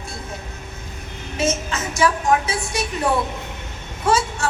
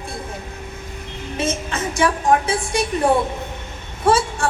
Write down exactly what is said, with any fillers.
जब ऑटिस्टिक लोग खुद